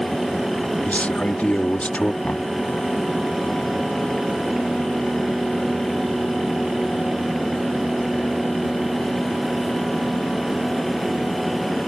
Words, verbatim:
This idea was taught me.